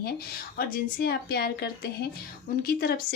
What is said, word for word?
हैं और जिनसे आप प्यार करते हैं उनकी तरफ से